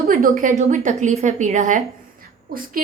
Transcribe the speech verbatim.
जो भी दुख है, जो भी तकलीफ है, पीड़ा है, उसके